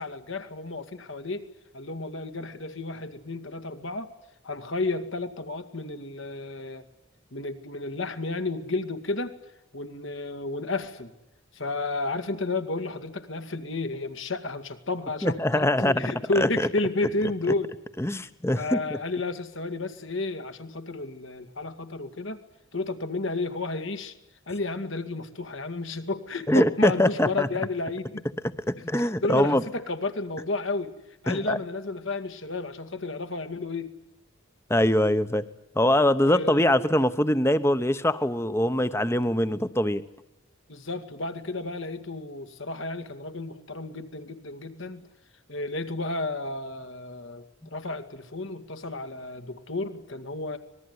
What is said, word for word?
على الجرح وهم واقفين حواليه، قال لهم والله الجرح ده فيه واحد اتنين تلاته اربعه، هنخيط ثلاث طبقات من من من اللحم يعني والجلد وكده ونقفل. فعارف انت دلوقتي بقول لحضرتك نقفل ايه؟ هي مش شقه هنشطبها عشان تقول الكلمتين دول. فقال لي لا يا استاذ ثواني بس ايه عشان خاطر الحاله خطر وكده. قلت له طب طمني عليه هو هيعيش؟ قال لي يا عم ده رجله مفتوحه يا عم مش ما عندوش مرض يعني لعين. قلت له انا نسيتك كبرت الموضوع قوي. قال لي لا ما انا لازم افهم الشباب عشان خاطر يعرفوا يعملوا ايه. ايوه ايوه فاهم. هو ده الطبيعي على فكره، المفروض النايب هو اللي يشرح وهم يتعلموا منه، ده الطبيعي بالظبط. وبعد كده بقى لقيته الصراحه يعني كان راجل محترم جدا جدا جدا. لقيته بقى رفع التليفون واتصل على دكتور كان هو